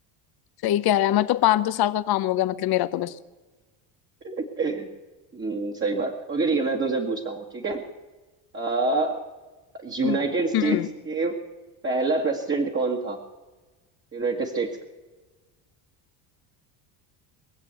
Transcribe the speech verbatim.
सही कह रहा है, मैं तो पाँच दस साल का काम हो गया मतलब मेरा तो बस। हम्म, सही बात। ओके ठीक है, मैं तुमसे पूछता हूँ, ठीक है। यूनाइटेड हम्म। स्टेट्स के पहला प्रेसिडेंट कौन था, यूनाइटेड स्टेट्स का?